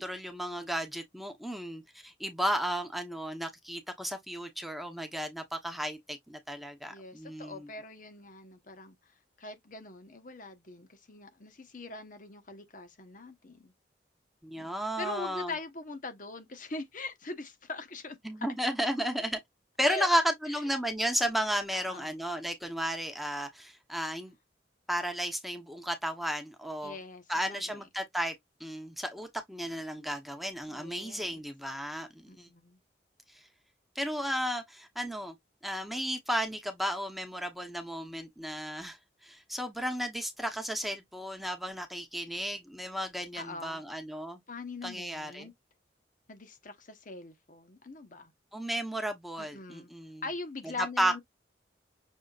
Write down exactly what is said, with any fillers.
control yung mga gadget mo, hmm, iba ang ano nakikita ko sa future. Oh my God, napaka-high-tech na talaga. Yes, totoo. Hmm, Pero yun nga 'no, parang kahit gano'n, eh, wala din kasi nga nasisira na rin yung kalikasan natin. Pero 'wag na yeah. tayo pumunta do'n kasi sa distraction tayo. Pero nakakatulong naman 'yun sa mga merong Oo, ano, like kunwari, ah, ah, hin paralyzed na 'yung buong katawan o yes, paano siya sabagay. magta-type, hmm, sa utak niya na lang gagawin. Ang amazing, Yes, 'di ba? Mm. mm. Pero, ah, ano, ah, may funny ka ba o memorable na moment na sobrang na-distract ka sa cellphone habang nakikinig? May mga ganyan Oo, bang ano, funny na pangyayari? moment, na-distract sa cellphone, ano ba? O memorable, Mm. mm, Ay yung bigla na nadapak? lang